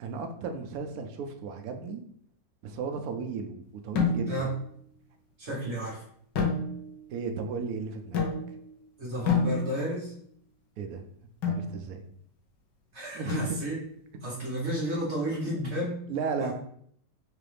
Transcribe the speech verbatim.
انا اكتر مسلسل شفته وعجبني، بس هو ده طويل وطويل جدا. ده شكلي عارف. ايه؟ طب قول لي ايه اللي في دماغك. ذا فامباير دايرز. ايه ده؟ عرفت ازاي؟ حسيت اصل مفيش غيره طويل جدا. لا لا